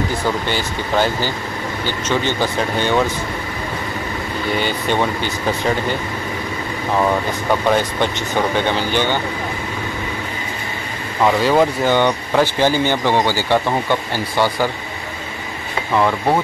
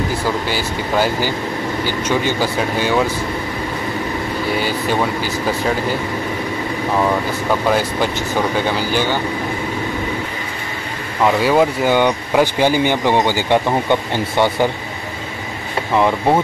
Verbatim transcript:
तीस सौ रुपये इसकी प्राइस है। ये चोरियों का सेट है व्यूअर्स, ये सेवन पीस का सेट है और इसका प्राइस पच्चीस सौ रुपये का मिल जाएगा। और व्यूअर्स फ्रेश प्याली में आप लोगों को दिखाता हूँ कप एंड सॉसर, और बहुत